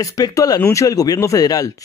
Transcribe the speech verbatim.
Respecto al anuncio del gobierno federal